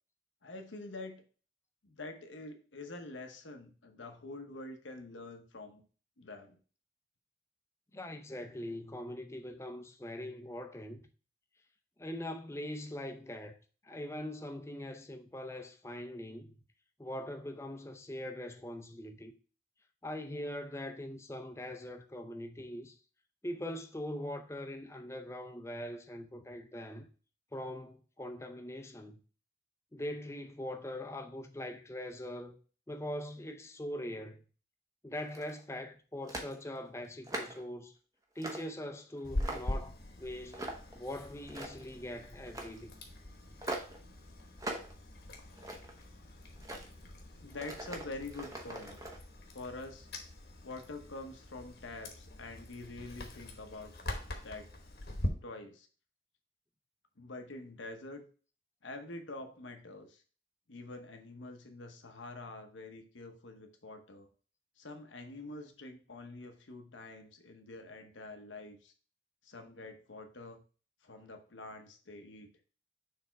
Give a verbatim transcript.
I feel that that i- is a lesson the whole world can learn from them. Yeah, exactly. Community becomes very important in a place like that. Even something as simple as finding water becomes a shared responsibility. I hear that in some desert communities, people store water in underground wells and protect them from contamination. They treat water almost like treasure because it's so rare. That respect for such a basic resource teaches us to not waste what we easily get every day. That's a very good point. For us, water comes from taps, and we really think about that twice. But in desert, every drop matters. Even animals in the Sahara are very careful with water. Some animals drink only a few times in their entire lives. Some get water from the plants they eat.